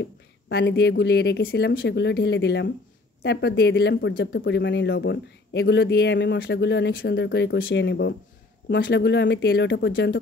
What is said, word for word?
পানি দিয়ে গুলিয়ে রেখেছিলাম সেগুলো ঢেলে দিলাম। তারপর দিয়ে দিলাম পর্যাপ্ত পরিমাণে লবণ। এগুলো দিয়ে আমি মশলাগুলো অনেক সুন্দর করে কষিয়ে নেব। মশলাগুলো আমি তেল ওঠা পর্যন্ত